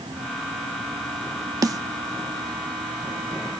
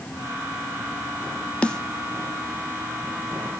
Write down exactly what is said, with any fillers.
(no speech)